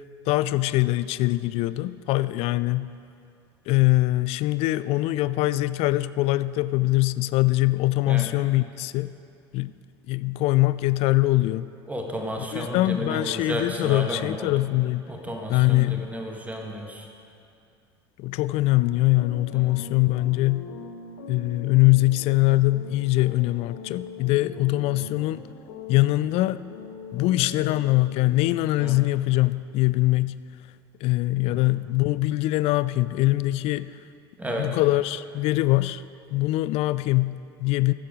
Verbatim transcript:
daha çok şeyler içeri giriyordu. Yani e, şimdi onu yapay zeka ile kolaylıkla yapabilirsin. Sadece bir otomasyon Evet. bilgisi koymak yeterli oluyor. O Otomasyonun yüzden dibine ben şeyde vuracaksın tara şey adamı da. tarafındayım. Otomasyonun Yani dibine vuracağım diyorsun. çok önemli ya, yani otomasyon bence e, önümüzdeki senelerde iyice önemi artacak. Bir de otomasyonun yanında bu işleri anlamak, yani neyin analizini Evet. yapacağım diyebilmek, e, ya da bu bilgiyle ne yapayım? Elimdeki bu Evet. kadar veri var. Bunu ne yapayım diyebilmek